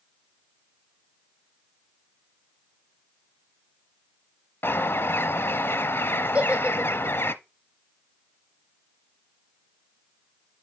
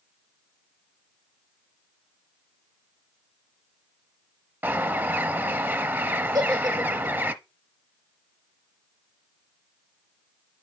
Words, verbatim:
(no speech)